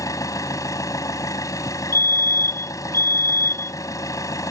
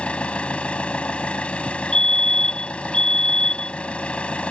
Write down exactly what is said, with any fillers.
(no speech)